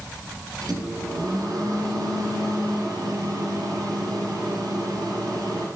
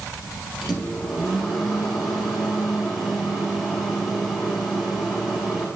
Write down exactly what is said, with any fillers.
(no speech)